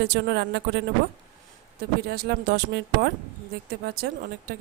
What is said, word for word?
এর জন্য রান্না করে নেব। তো ফিরে আসলাম দশ মিনিট পর। দেখতে পাচ্ছেন অনেকটা